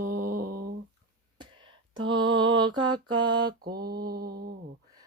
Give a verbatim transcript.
더 가깝고